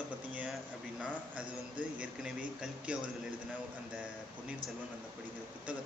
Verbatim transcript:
பார்த்தீங்க அப்படின்னா அது வந்து ஏற்கனவே கல்கி அவர்கள் எழுதின அந்த பொன்னியின் செல்வன் அந்த படிக்கிற புத்தகத்தை